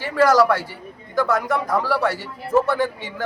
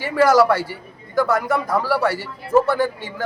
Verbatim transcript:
ते मिळाला पाहिजे, तिथं बांधकाम थांबलं पाहिजे. जोपर्यंत निर्णय